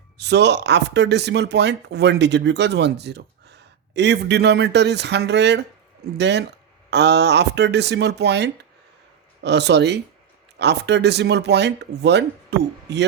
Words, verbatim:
So after decimal point, one digit because one zero. If denominator is one hundred, then uh, after decimal point, uh, sorry, after decimal point, one, two. Here